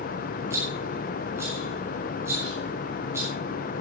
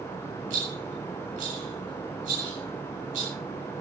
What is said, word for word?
(no speech)